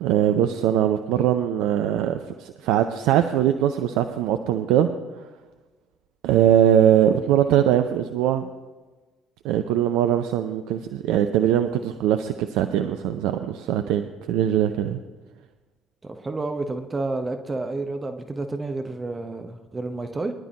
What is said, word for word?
آه، بص انا بتمرن آه، في ساعات ساعات في مدينة نصر وساعات في المقطم وكده. آه، بتمرن تلات ايام في الاسبوع. آه، كل مرة مثلا ممكن يعني التمرين ممكن تدخل لها في سكة ساعتين، مثلا ساعة ونص ساعتين في الرينج ده كده. طب حلو قوي. طب انت لعبت اي رياضة قبل كده تانية غير غير الماي تاي؟